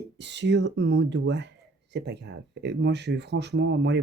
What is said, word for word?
sur mon doigt. C'est pas grave. Moi, je franchement, moi les